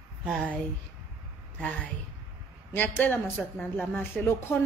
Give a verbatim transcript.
hayi hayi ngiyacela maswati nami lamahle lo khona